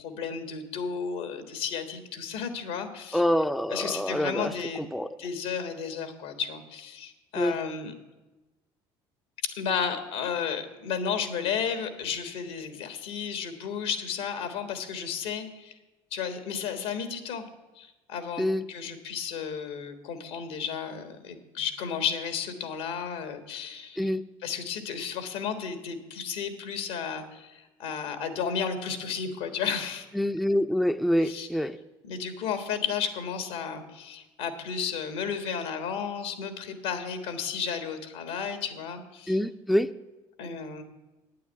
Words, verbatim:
problèmes de dos, heu, de sciatique, tout ça, tu vois? Parce que c'était Oh là vraiment là, je te des comprends, ouais. des heures et des heures, quoi, tu vois? Oui. Hem ben, heu, maintenant je me lève, je fais des exercices, je bouge, tout ça. Avant parce que je sais, tu vois? Mais ça ça a mis du temps avant Mmh. que je puisse, heu, comprendre déjà, heu et que j comment gérer ce temps-là, heu, Mmh. parce que tu sais, tu es forcément, tu es tu es poussé plus à à à dormir le plus possible, quoi, tu vois? Mmh mh. Oui, oui, oui. Mais du coup, en fait, là, je commence à à plus, heu, me lever en avance, me préparer comme si j'allais au travail, tu vois? Mmh, oui. Et heu